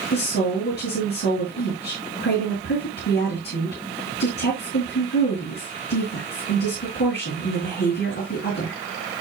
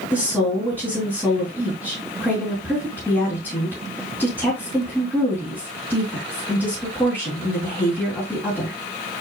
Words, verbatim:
The soul, which is in the soul of each, craving a perfect beatitude, detects incongruities, defects, and disproportion in the behavior of the other.